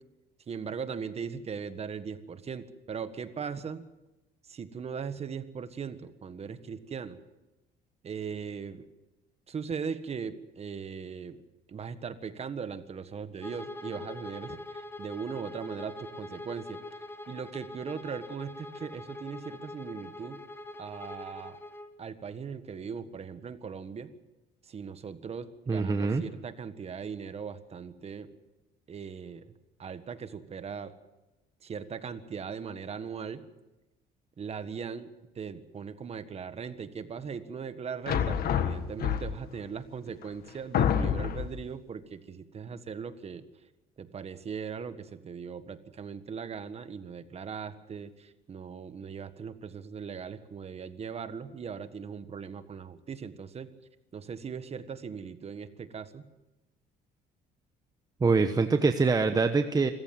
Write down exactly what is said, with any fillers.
Sin embargo, también te dice que debes dar el diez por ciento. Pero ¿qué pasa si tú no das ese diez por ciento cuando eres cristiano? Eh, sucede que eh, vas a estar pecando delante de los ojos de Dios y vas a tener de una u otra manera tus consecuencias. Y lo que quiero traer con esto es que eso tiene cierta similitud a, al país en el que vivimos. Por ejemplo, en Colombia, si nosotros ganamos Ujú. cierta cantidad de dinero bastante eh, alta que supera cierta cantidad de manera anual, la DIAN te pone como a declarar renta. ¿Y qué pasa si tú no declaras renta? Pues evidentemente vas a tener las consecuencias de tu libre albedrío porque quisiste hacer lo que te pareciera, lo que se te dio prácticamente la gana y no declaraste, no, no llevaste los procesos legales como debías llevarlos y ahora tienes un problema con la justicia. Entonces, no sé si ves cierta similitud en este caso. Uy, cuento que sí, la verdad de que